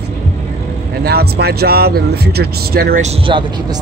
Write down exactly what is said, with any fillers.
And now it's my job and the future generation's job to keep this